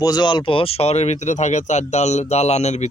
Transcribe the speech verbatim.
বোঝে অল্প, শহরের ভিতরে থাকে চার দাল দালানের ভিতরে।